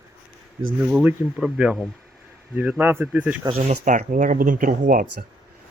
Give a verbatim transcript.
з невеликим пробігом. дев'ятнадцять тисяч, каже, на старт. Ми зараз будемо торгуватися.